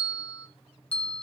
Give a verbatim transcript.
(no speech)